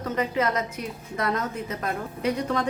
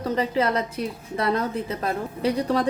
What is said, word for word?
তোমরা একটু এলাচি দানাও দিতে পারো। এই যে তোমাদের